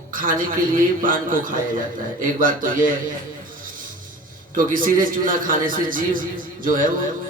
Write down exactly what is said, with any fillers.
खाने के लिए पान को खाया जाता है। एक बात तो ये, क्योंकि सीधे चूना खाने से जीव जो है वो